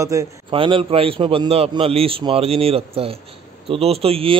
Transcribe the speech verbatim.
Final price में बंदा अपना लीस्ट मार्जिन ही रखता है। तो दोस्तों ये